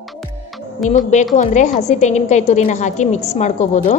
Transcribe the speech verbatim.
ನಿಮಗೆ ಬೇಕು ಅಂದರೆ ಹಸಿ ತೆಂಗಿನಕಾಯಿ ತುರಿನ ಹಾಕಿ ಮಿಕ್ಸ್ ಮಾಡ್ಕೋಬೋದು.